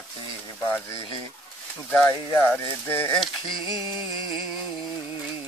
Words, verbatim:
बाजी जाइया रे देखी।